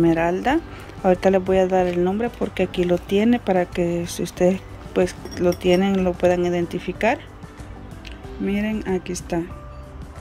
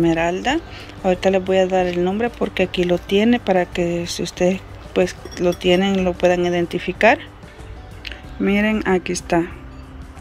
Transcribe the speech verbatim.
Esmeralda. Ahorita les voy a dar el nombre porque aquí lo tiene para que si ustedes pues lo tienen lo puedan identificar. Miren, aquí está.